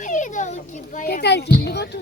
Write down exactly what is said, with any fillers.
Che talchi